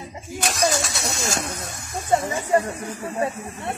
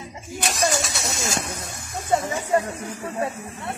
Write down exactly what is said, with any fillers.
Muchas gracias y disculpen.